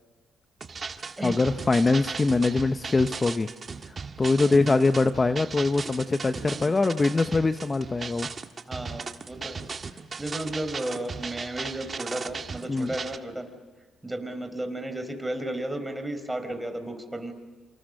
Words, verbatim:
अगर फाइनेंस की management skills होगी तो ही तो देश आगे बढ़ पाएगा, तो ही वो समझ के खर्च कर पाएगा और बिजनेस में भी संभाल पाएगा वो। हाँ वो तो जैसे मतलब मैं भी जब छोटा था, मतलब छोटा था छोटा जब मैं मतलब मैंने जैसे ट्वेल्थ कर लिया तो मैंने भी स्टार्ट कर दिया था बुक्स पढ़ना।